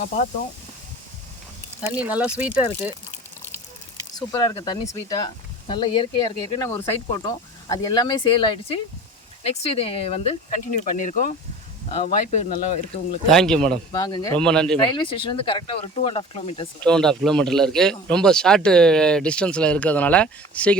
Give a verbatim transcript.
பார்த்தோம். தண்ணி நல்லா ஸ்வீட்டாக இருக்குது, சூப்பராக இருக்குது தண்ணி ஸ்வீட்டாக, நல்லா இயற்கையாக இருக்குது. ஏற்கனவே நாங்கள் ஒரு சைட் போட்டோம், அது எல்லாமே சேல் ஆகிடுச்சு. நெக்ஸ்ட் இது வந்து கண்டினியூ பண்ணியிருக்கோம். வாய்ப்பு நல்லா இருக்குது உங்களுக்கு. தேங்க்யூ மேடம், வாங்குங்க. ரொம்ப நன்றி. ரயில்வே ஸ்டேஷன் வந்து கரெக்டாக ஒரு two and half kilometres two and half கிலோமீட்டரில் இருக்குது. ரொம்ப ஷார்ட் டிஸ்டன்ஸில் இருக்கிறதுனால சீக்கிரம்